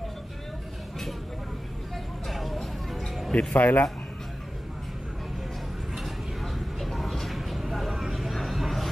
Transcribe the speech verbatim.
ปิดไฟละ